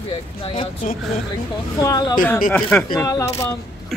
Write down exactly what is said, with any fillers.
Najjačí publiko. Hvala vam, hvala vam.